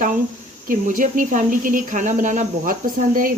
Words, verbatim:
हूँ कि मुझे अपनी फैमिली के लिए खाना बनाना बहुत पसंद है।